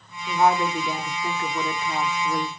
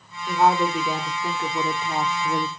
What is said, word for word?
You hardly began to think of what had passed.